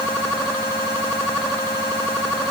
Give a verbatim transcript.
(no speech)